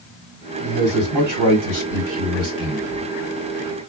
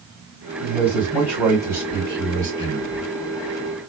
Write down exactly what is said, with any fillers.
He has as much right to speak here as anyone.